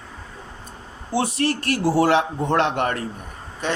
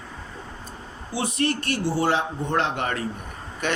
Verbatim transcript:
उसी की घोड़ा घोड़ा गाड़ी में